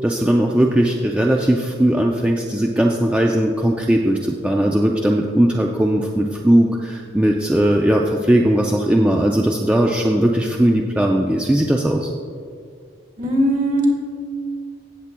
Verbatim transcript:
dass du dann auch wirklich relativ früh anfängst, diese ganzen Reisen konkret durchzuplanen. Also wirklich dann mit Unterkunft, mit Flug, mit äh, ja, Verpflegung, was auch immer. Also dass du da schon wirklich früh in die Planung gehst. Wie sieht das aus? Hm.